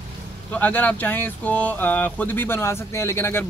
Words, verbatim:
तो अगर आप चाहें इसको खुद भी बनवा सकते हैं, लेकिन अगर